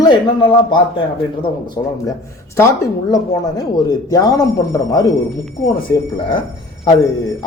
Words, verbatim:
என்னென்னலாம் பார்த்தேன் அப்படின்றத உங்களுக்கு சொல்ல முடியாது. ஸ்டார்டிங் உள்ளே போனோன்னே ஒரு தியானம் பண்ணுற மாதிரி ஒரு முக்கோண ஷேப்பில் அது